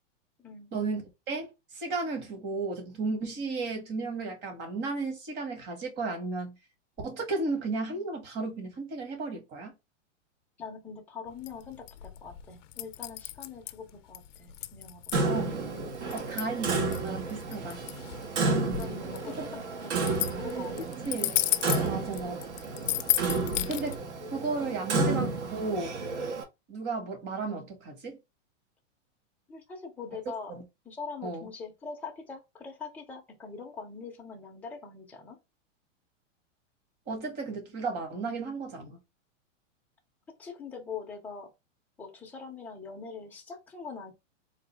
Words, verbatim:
음. 너는 그때 시간을 두고 어쨌든 동시에 두 명을 약간 만나는 시간을 가질 거야? 아니면 어떻게든 그냥 한 명을 바로 그냥 선택을 해버릴 거야? 나는 근데 바로 한 명을 선택 못할 것 같아. 일단은 시간을 두고 볼 것 같아. 두 명하고. 어, 다행이다. 나랑 비슷하다. 일단 두고 볼 것 같아. 그치? 맞아, 맞아. 근데 그거를 양보해갖고 누가 뭐, 말하면 어떡하지? 근데 사실 뭐 내가 어쨌든. 두 사람을 어. 동시에 그래 사귀자, 그래 사귀자 약간 이런 거 아닌 이상은 양다리가 아니지 않아? 어쨌든 근데 둘 다 만나긴 한 거잖아. 그치? 근데 뭐 내가 뭐 두 사람이랑 연애를 시작한 건